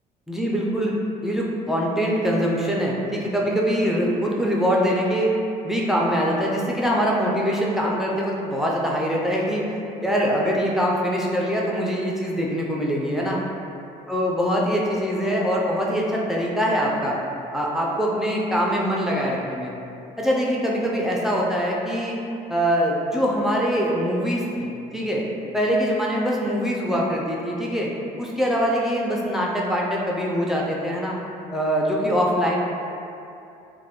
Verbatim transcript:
जी, बिल्कुल। ये जो कंटेंट कंज़म्पशन है, ठीक है? कभी-कभी र खुद को रिवॉर्ड देने के भी काम में आ जाता है, जिससे कि ना हमारा मोटिवेशन काम करते वक़्त बहुत ज़्यादा हाई रहता है कि यार अगर ये काम फिनिश कर लिया तो मुझे ये चीज़ देखने को मिलेगी, है ना? तो बहुत ही अच्छी चीज़ है और बहुत ही अच्छा तरीका है आपका अ, आपको अपने काम में मन लगाए रखने में। अच्छा देखिए, कभी-कभी ऐसा होता है कि अ, जो हमारे मूवीज़ थी, ठीक है? पहले के ज़माने में बस मूवीज़ हुआ करती थी, ठीक है? उसके अलावा देखिए बस नाटक-वाटक कभी हो जाते थे, है ना? अ, जो कि ऑफ़लाइन